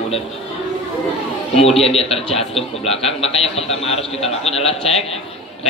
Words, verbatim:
kemudian dia terjatuh ke belakang, maka yang pertama harus kita lakukan adalah cek